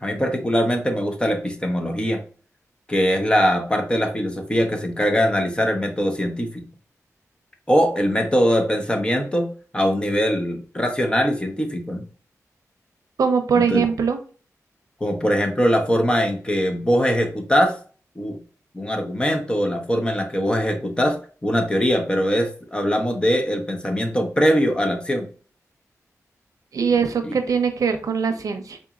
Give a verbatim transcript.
A mí particularmente me gusta la epistemología, que es la parte de la filosofía que se encarga de analizar el método científico o el método de pensamiento a un nivel racional y científico, ¿no? Como por Entonces, ejemplo, como por ejemplo la forma en que vos ejecutás u- un argumento o la forma en la que vos ejecutás una teoría, pero es, hablamos de el pensamiento previo a la acción. ¿y eso qué Y tiene que ver con la ciencia?